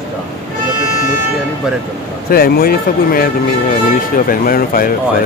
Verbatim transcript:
so M O ए सगळं मेळ्ळें तुमी मिनिस्ट्री ऑफ एनवायरमेंट फायर